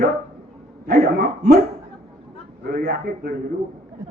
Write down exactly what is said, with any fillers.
Đấy là mất mất rồi ra cái cười luôn